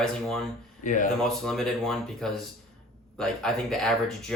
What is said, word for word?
one, yeah, the most limited one, because like I think the average Joe